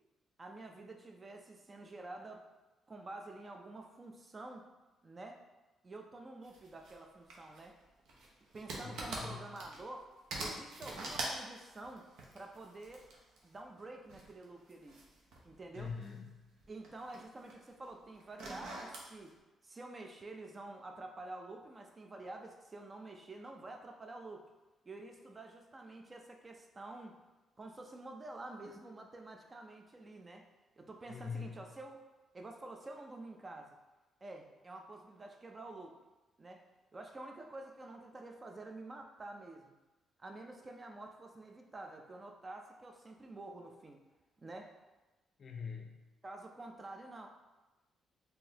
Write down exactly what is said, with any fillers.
a minha vida tivesse sendo gerada com base ali em alguma função, né? E eu estou no loop daquela função, né? Pensando como programador, existe alguma condição para poder dar um break naquele loop ali, entendeu? Então é justamente o que você falou, tem variáveis que se eu mexer eles vão atrapalhar o loop, mas tem variáveis que se eu não mexer não vai atrapalhar o loop. Eu iria estudar justamente essa questão, como se fosse modelar mesmo matematicamente ali, né? Eu estou pensando o seguinte, ó, se eu, é igual você falou, se eu não dormir em casa, é, é uma possibilidade de quebrar o loop, né? Eu acho que a única coisa que eu não tentaria fazer era me matar mesmo, a menos que a minha morte fosse inevitável, que eu notasse que eu sempre morro no fim, né? Uhum. Caso contrário, não.